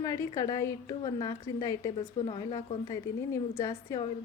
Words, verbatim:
ಮಾಡಿ ಕಡಾಯಿ ಇಟ್ಟು ಒಂದು ನಾಲ್ಕರಿಂದ ಐದು ಟೇಬಲ್ ಸ್ಪೂನ್ ಆಯಿಲ್ ಹಾಕೊತಾ ಇದ್ದೀನಿ. ನಿಮಗೆ ಜಾಸ್ತಿ ಆಯಿಲ್